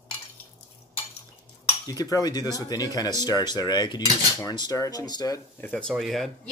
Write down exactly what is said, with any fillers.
You could probably do this with any kind of starch though, right? Could you use cornstarch instead, if that's all you had?